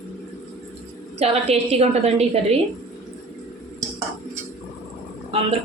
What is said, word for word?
చాలా టేస్టీగా ఉంటుందండి ఈ కర్రీ. అందరూ